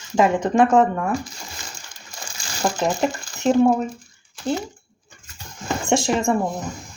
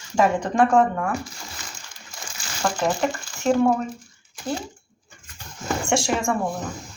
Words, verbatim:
Далі тут накладна, пакетик фірмовий і все, що я замовила.